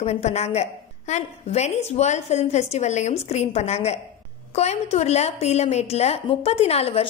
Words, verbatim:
Comment பண்ணாங்க. And Venice world film ஃபெஸ்டிவல்லையும் screen பண்ணாங்க. கோயம்புத்தூர்ல பீலமேட்ல முப்பத்தி நாலு வருஷம்